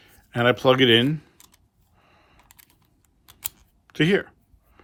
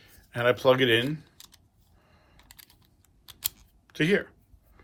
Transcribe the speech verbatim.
and I plug it in to here.